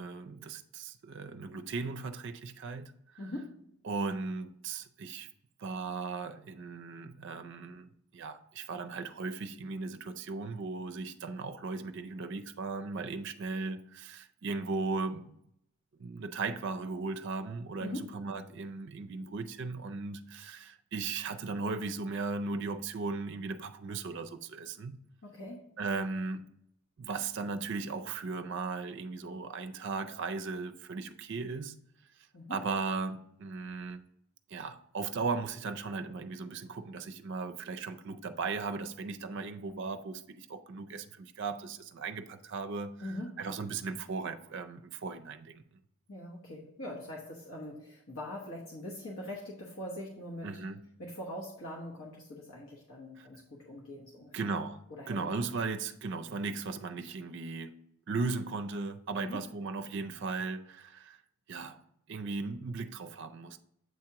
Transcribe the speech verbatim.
ähm, das das, äh, 'ne Glutenunverträglichkeit. Mhm. Und ich war in ähm, ja, ich war dann halt häufig irgendwie in der Situation, wo sich dann auch Leute, mit denen ich unterwegs waren, mal eben schnell irgendwo 'ne Teigware geholt haben oder im Mhm. Supermarkt eben irgendwie 'n Brötchen und ich hatte dann häufig so mehr nur die Option, irgendwie 'ne Packung Nüsse oder so zu essen. Okay. Ähm, was dann natürlich auch für mal irgendwie so ein Tag Reise völlig okay ist. Mhm. Aber, hm, ja, auf Dauer muss ich dann schon halt immer irgendwie so 'n bisschen gucken, dass ich immer vielleicht schon genug dabei habe, dass wenn ich dann mal irgendwo war, wo es wirklich auch genug Essen für mich gab, dass ich das dann eingepackt habe, Mhm. einfach so 'n bisschen im Vorrei ähm, im Vorhinein denken. Ja, okay. Ja, das heißt, das, ähm, war vielleicht so 'n bisschen berechtigte Vorsicht, nur mit Mhm. mit Vorausplanung konntest du das eigentlich dann ganz gut umgehen, so ungefähr Genau, oder genau. Also, es handeln. war jetzt genau, es war nix, was man nicht irgendwie lösen konnte, aber Mhm. etwas, wo man auf jeden Fall, ja, irgendwie 'n Blick drauf haben muss.